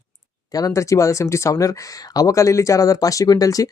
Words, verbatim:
त्यानंतरची बाजार समिती सावनेर आवक आलेली चार हजार पाचशे क्विंटलची.